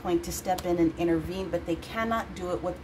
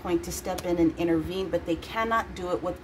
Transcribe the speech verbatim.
point to step in and intervene, but they cannot do it with